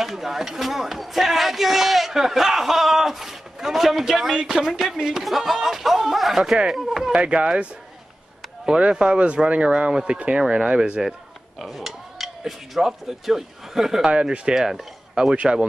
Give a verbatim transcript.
You guys, come on. Tag your head! Ha-ha! Come, come and get me! Come and get me! Come on. Oh, oh, oh my! Okay, hey guys. What if I was running around with the camera and I was it? Oh. If you dropped it, I'd kill you. I understand. Uh, which I will